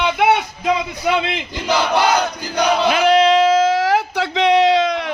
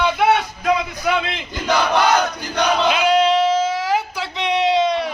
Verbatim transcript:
জামাত ইসলামী জিন্দাবাদ জিন্দাবাদ।